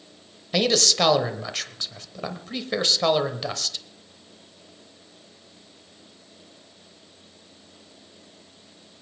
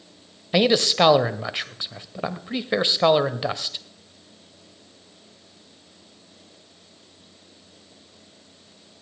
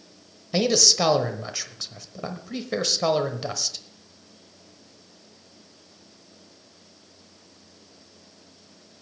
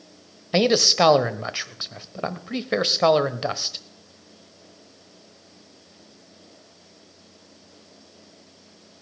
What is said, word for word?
I need a scholar in much, Rooksmith, but I'm a pretty fair scholar in dust.